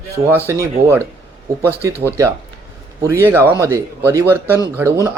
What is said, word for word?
सुहासिनी भोवड उपस्थित होत्या. पूर्ये गावामध्ये परिवर्तन घडवून